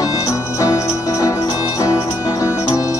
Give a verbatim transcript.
(no speech)